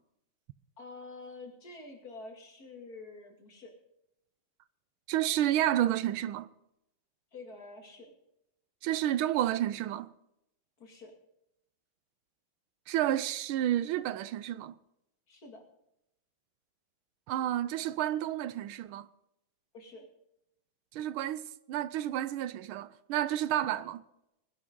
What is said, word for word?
呃，这个是不是？这是亚洲的城市吗？这个是这是中国的城市吗？不是？这是日本的城市吗？是的，啊、这是关东的城市吗？不是？这是关西，那这是关西的城市了。那这是大阪吗？